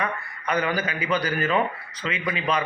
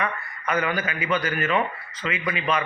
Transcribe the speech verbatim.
அதில் வந்து கண்டிப்பாக தெரிஞ்சிடும். ஸோ வெயிட் பண்ணி பாருங்கள்.